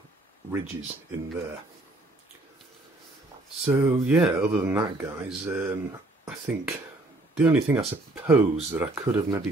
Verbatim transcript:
ridges in there. So yeah, other than that guys, um, I think the only thing I suppose that I could have maybe